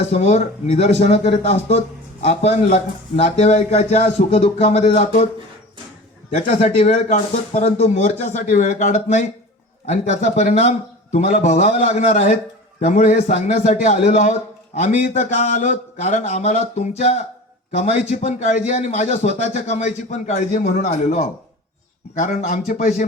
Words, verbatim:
समोर निदर्शनं करीत असतो। आपण नातेवाईकाच्या सुखदुःखामध्ये जातो, त्याच्यासाठी वेळ काढतो, परंतु मोर्चासाठी वेळ काढत नाही आणि त्याचा परिणाम तुम्हाला भोगावा लागणार आहे। त्यामुळे हे सांगण्यासाठी आलेलो आहोत। आम्ही इथं का आलो, कारण आम्हाला तुमच्या कमाईची पण काळजी आणि माझ्या स्वतःच्या कमाईची पण काळजी म्हणून आलेलो आहोत। कारण आमचे पैसे